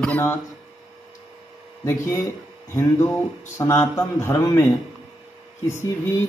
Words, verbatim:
बैद्यनाथ। देखिए, हिंदू सनातन धर्म में किसी भी